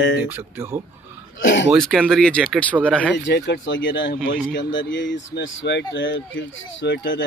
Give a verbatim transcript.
देख सकते हो बॉयज के अंदर ये जैकेट्स वगैरह है, जैकेट्स वगैरह है बॉयज के अंदर। ये इसमें स्वेटर है, फिर स्वेटर है।